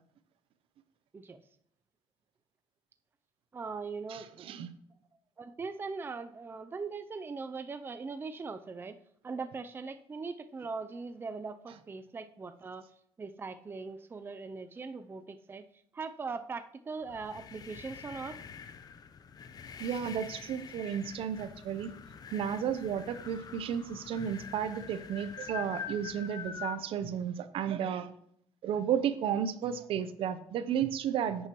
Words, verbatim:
Yes. Uh, you know, uh, there's an uh, uh, then there's an innovative uh, innovation also, right? Under pressure, like many technologies developed for space, like water, recycling, solar energy, and robotics, right, have uh, practical uh, applications on Earth. Yeah, that's true. For instance, actually, NASA's water purification system inspired the techniques uh, used in the disaster zones and uh, robotic arms for spacecraft. That leads to the